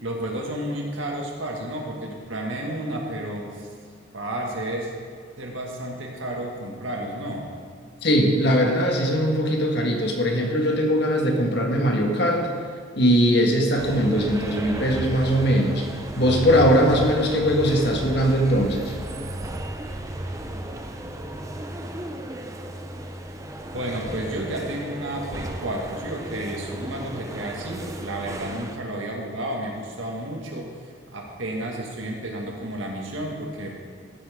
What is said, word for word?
Los juegos son muy caros, parce, ¿no? Porque yo planeé una, pero, parce, es ser bastante caro comprarlos, ¿no? Sí, la verdad sí son un poquito caritos. Por ejemplo, yo tengo ganas de comprarme Mario Kart y ese está como en doscientos mil pesos más o menos. Vos por ahora más o menos qué juegos estás jugando entonces. Bueno, pues yo ya tengo una Play cuatro, ¿sí? Que estoy jugando G T A cinco, la verdad nunca lo había jugado, me ha gustado mucho, apenas estoy empezando como la misión porque